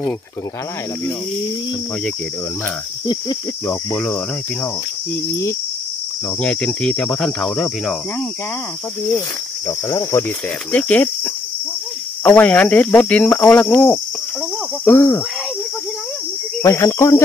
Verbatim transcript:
ผึ่งขาไล่แล้วพี่น้องพอยายเกดเอิญมาดอกโบเลอเลยพี่น้องอีกดอกใหญ่เต็มทีแต่บ่ท่านเถาเด้อพี่น้องนั่งจ้าพอดีดอกกำลังพอดีแสบยายเกดเอาไว้หันเด็ดบดดินมาเอาละโงกเออไว้หันก้อน